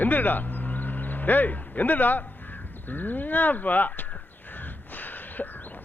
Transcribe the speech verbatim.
எந்திரடா. ஏய் எந்திரடா. என்னப்பா